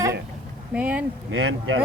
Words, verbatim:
แมนแมน